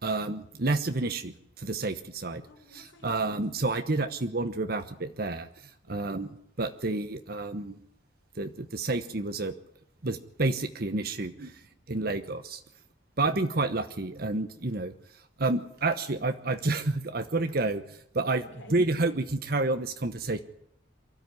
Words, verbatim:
um, less of an issue for the safety side. Um, so I did actually wander about a bit there, um, but the, um, the, the the safety was a was basically an issue in Lagos. But I've been quite lucky, and you know, um, actually I've I've, I've got to go, but I really hope we can carry on this conversation